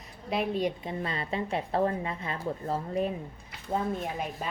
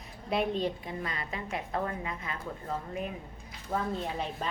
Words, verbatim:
ได้เรียนกันมาตั้งแต่ต้นนะคะบทร้องเล่นว่ามีอะไรบ้าง